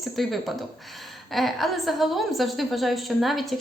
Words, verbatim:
Це той випадок. Але загалом завжди вважаю, що навіть